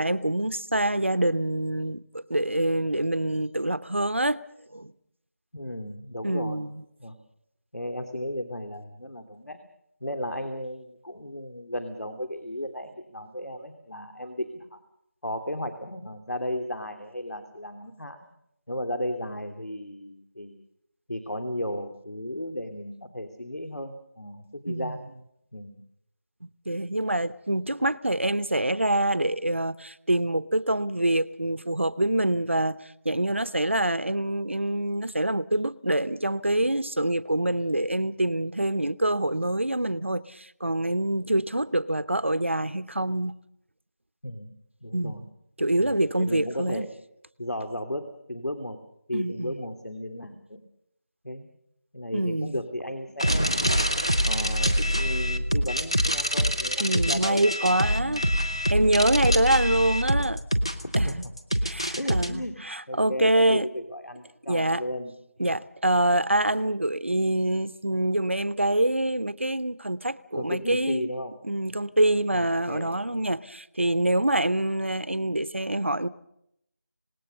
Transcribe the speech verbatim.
em cũng muốn xa gia đình để để mình tự lập hơn á. Ừm, đúng Ừ. rồi. Ờ, em em suy nghĩ như này là rất là đúng đấy. Nên là anh cũng gần giống với cái ý vừa nãy anh định nói với em ấy, là em định là có kế hoạch, ờ, ra đây dài hay là chỉ là ngắn hạn. Nếu mà ra đây dài thì thì thì có nhiều thứ để mình có thể suy nghĩ hơn, ờ, trước khi ra. Ừm. Ừm. OK, nhưng mà, trước mắt thì em sẽ ra để, ờ, tìm một cái công việc, phù hợp với mình và dạng như nó sẽ là em em nó sẽ là một cái bước đệm trong cái sự nghiệp của mình để em tìm thêm những cơ hội mới cho mình thôi, còn em chưa chốt được là có ở dài hay không. Ừm, đúng Ừm, rồi. chủ yếu là Thì vì thì công mình việc cũng có thôi á. thể dò dò bước, từng bước một, đi từng bước Ừm. một xem như thế nào. Thế cái này thì Ừm. cũng được, thì anh sẽ, ờ, tư tư vấn cho em thôi, thì em cứ ra Ừm, đây may và quá, em nhớ ngay tới anh luôn á. Ờ, OK, OK. có gì cứ việc gọi anh, chào em Dạ, luôn. dạ, ờ, a, anh gửi s giùm em cái mấy cái contact của Thông mấy tin công ty, cái, đúng không? ừm, công ty mà OK. ở đó luôn nha. Thì nếu mà em, a, em để xem em hỏi